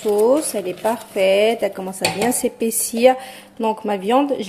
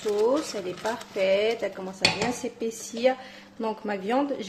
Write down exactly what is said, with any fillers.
sauce, elle est parfaite, elle commence à bien s'épaissir. Donc ma viande, je